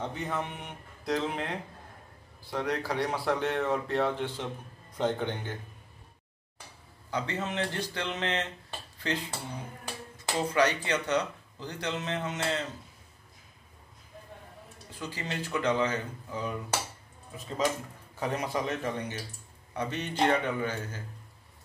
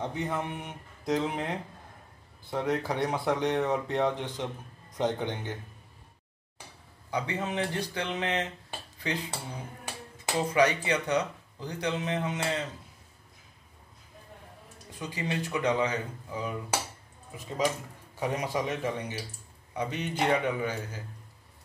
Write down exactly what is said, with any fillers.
अभी हम तेल में सारे खड़े मसाले और प्याज ये सब फ्राई करेंगे। अभी हमने जिस तेल में फिश को फ्राई किया था उसी तेल में हमने सूखी मिर्च को डाला है और उसके बाद खड़े मसाले डालेंगे। अभी जीरा डाल रहे हैं।